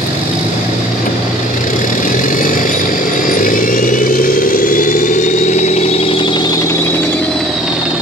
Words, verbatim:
(no speech)